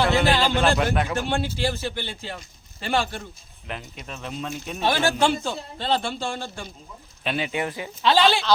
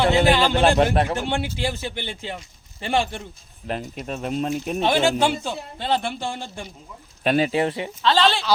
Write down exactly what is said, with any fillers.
જમવાની ટેવ છે પહેલેથી આમ એમાં કરું ડંકી તો જમવાની કે હવે નથી ધમતો પેલા ધમતો હવે નથી ધમતો તને ટેવ છે હાલ હાલ